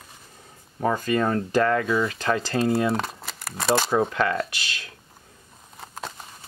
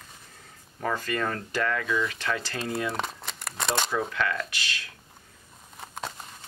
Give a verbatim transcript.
Morpheone Dagger Titanium Velcro Patch.